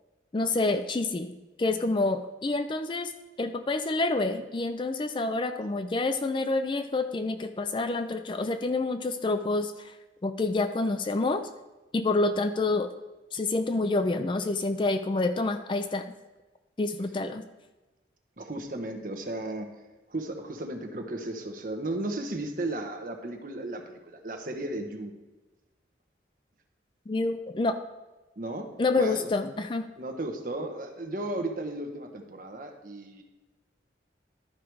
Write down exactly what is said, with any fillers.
no sé, cheesy, que es como, y entonces el papá es el héroe, y entonces ahora como ya es un héroe viejo, tiene que pasar la antorcha, o sea, tiene muchos tropos o que ya conocemos, y por lo tanto se siente muy obvio, ¿no? Se siente ahí como de, toma, ahí está, disfrútalo. Justamente, o sea, justa- justamente creo que es eso. O sea, no, no sé si viste la, la película, la película, la serie de You, You- No, ¿no? no me Bueno, gustó, ajá. ¿no te gustó? Yo ahorita vi la última temporada y